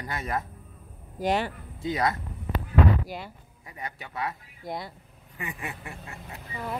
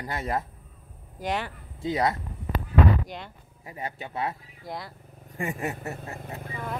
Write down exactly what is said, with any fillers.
Hay dạ? Dạ. Chi dạ? Dạ. Thấy đẹp chụp hả? Dạ. Thôi